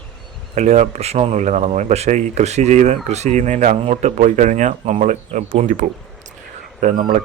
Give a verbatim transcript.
വലിയ പ്രശ്നമൊന്നുമില്ല, നടന്നു പോയി. പക്ഷേ ഈ കൃഷി ചെയ്ത് കൃഷി ചെയ്യുന്നതിൻ്റെ അങ്ങോട്ട് പോയി കഴിഞ്ഞാൽ നമ്മൾ പൂന്തിപ്പോവും. നമ്മൾ